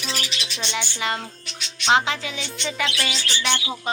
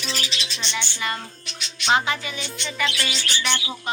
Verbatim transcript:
চলে আসলাম পাকা চলে এসছে টাপে। তো দেখো